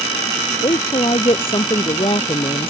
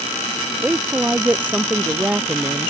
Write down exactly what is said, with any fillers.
Wait till I get something to wrap them in.